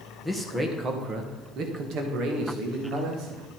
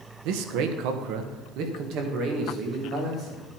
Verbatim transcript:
This great conqueror lived contemporaneously with Valence.